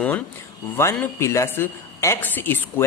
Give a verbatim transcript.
one plus x square